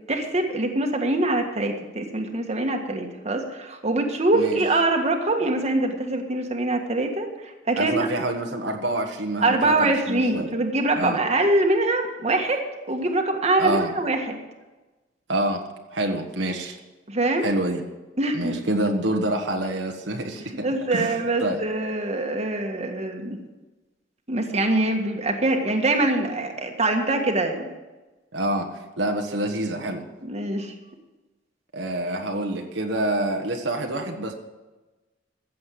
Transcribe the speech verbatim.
تحسب ال اتنين وسبعين على التلاتة، بتقسم ال اتنين وسبعين على التلاتة خلاص، وبتشوف ماشي. ايه اقرب رقم. يعني مثلا انت بتحسب اتنين وسبعين على التلاتة هتلاقي هتطلع فيها حوالي مثلا أربعة وعشرين مثلا أربعة وعشرين، فبتجيب رقم اه اقل منها واحد وتجيب رقم اعلى منها اه واحد. اه حلو ماشي، فاهم؟ حلوه دي ماشي كده. الدور ده راح عليا بس ماشي بس بس طيب آه، بس يعني بيبقى فيها يعني دايما اتعلمتها كده يعني. اه لا بس لذيذه حلو. ماشي. آه هقول لك كده لسه واحد واحد بس